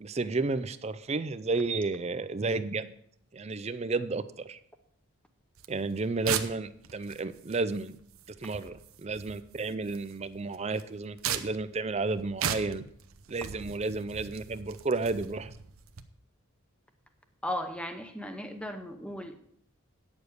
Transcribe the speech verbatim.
بس الجيم مش ترفيه زي زي الجد، يعني الجيم جد اكتر. يعني الجيم لازم تمر... لازم تتمرن، لازم تعمل مجموعات، لازم لازم تعمل عدد معين، لازم ولازم ولازم. لكن الباركور عادي براحتك. اه يعني احنا نقدر نقول